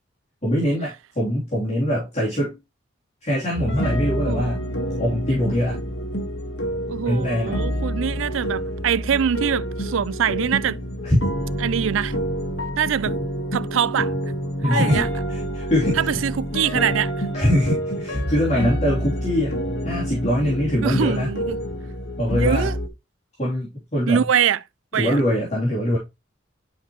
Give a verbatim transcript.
ผมไม่เน้นอ่ะผมผมเน้นแบบใส่ชุดแฟชั่นผมเท่าไหร่ไม่รู้แต่ว่าผมตีบวกเยอะอะโอ้โหเน้นแรงอะคุณนี่น่าจะแบบไอเทมที่แบบสวมใส่นี่น่าจะอันนี้อยู่นะน่าจะแบบท็อปท็อปอ่ะถ้าอย่างเงี้ยคือถ้าไปซื้อคุกกี้ขนาดเนี้ยคือสมัยนั้นเติมคุกกี้ห้าสิบร้อยหนึ่งนี่ถือว่าเยอะนะบอกเลยเยว่าอะคนคนแบบรวยอ่ะรวยถือว่าอ่ะรวยอ่ะตอนนั้นถือว่ารวย